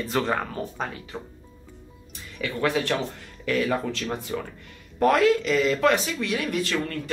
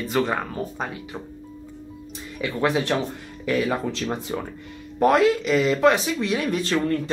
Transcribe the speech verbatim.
mezzo grammo a litro. Ecco, questa diciamo è la concimazione. Poi, eh, poi a seguire invece un